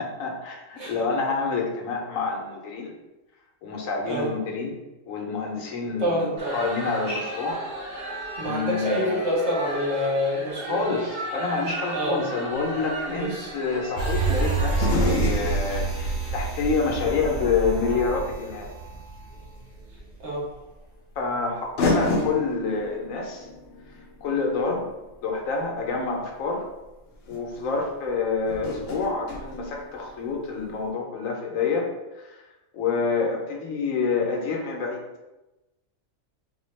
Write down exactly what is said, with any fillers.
لو انا هعمل اجتماع مع المديرين ومساعدين اه المديرين والمهندسين طبعا انت قائمين على المشروع ما عندكش اي فكره اصلا عن ال- المشروع. خالص، انا ما عنديش حاجه اه خالص. انا بقول لك نمت ماشي. صحيت لقيت نفسي آه، تحتيه مشاريع بمليارات الجنيهات. اه فحطينا كل الناس، كل اداره لوحدها اجمع افكار، وفي ظرف آه، اسبوع اكون مسكت خيوط الموضوع كلها في ايديا وابتدي ادير من بعيد.